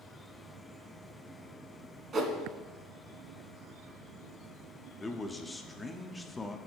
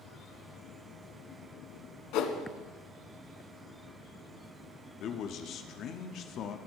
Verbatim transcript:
It was a strange thought